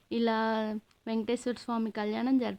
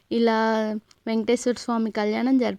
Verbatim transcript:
ఇలా వెంకటేశ్వర స్వామి కళ్యాణం జరిపి